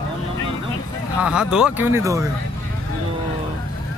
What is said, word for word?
हाँ हाँ दो, क्यों नहीं दोगे।